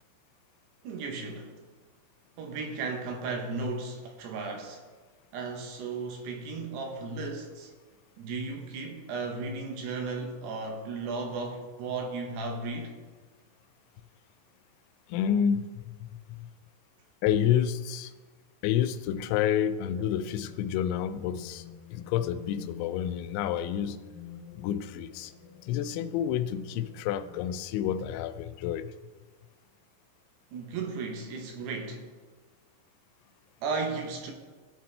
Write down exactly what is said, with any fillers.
You should. We can compare notes afterwards. Uh, so, speaking of lists, do you keep a reading journal or log of what you have read? Mm, I used I used to try and do the physical journal, but it got a bit overwhelming. Now I use Goodreads. It's a simple way to keep track and see what I have enjoyed. Goodreads is great. I used to